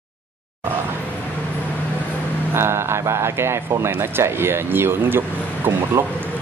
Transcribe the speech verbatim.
à, cái iPhone này nó chạy nhiều ứng dụng cùng một lúc.